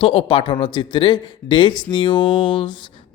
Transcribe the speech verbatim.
ও পাঠানো চিত্রে desk news.